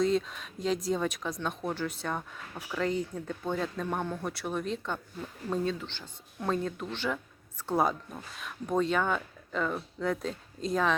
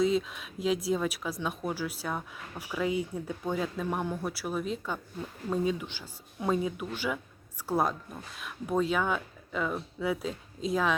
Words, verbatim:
Коли я дівчинка знаходжуся в країні, де поряд нема мого чоловіка, мені дуже, мені дуже складно, бо я, знаєте, я